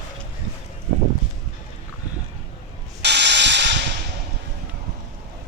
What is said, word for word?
(no speech)